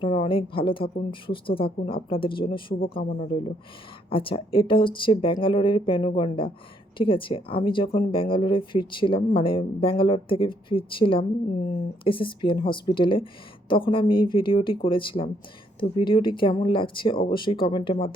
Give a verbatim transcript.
আপনারা অনেক ভালো থাকুন, সুস্থ থাকুন, আপনাদের জন্য শুভ কামনা রইল। আচ্ছা, এটা হচ্ছে ব্যাঙ্গালোরের পেনুগন্ডা, ঠিক আছে। আমি যখন ব্যাঙ্গালোরে ফিরছিলাম, মানে ব্যাঙ্গালোর থেকে ফিরছিলাম এসএসপিএন হসপিটালে, তখন আমি এই ভিডিওটি করেছিলাম। তো ভিডিওটি কেমন লাগছে অবশ্যই কমেন্টের মাধ্যমে